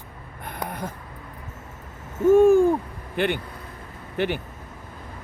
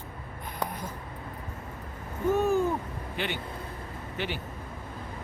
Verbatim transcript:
Woo! Heading, heading.